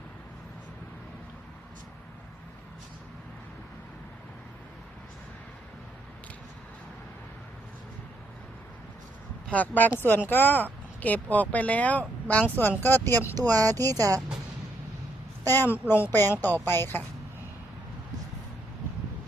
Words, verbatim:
ผักบางส่วนก็เก็บออกไปแล้วบางส่วนก็เตรียมตัวที่จะแต้มลงแปลงต่อไปค่ะ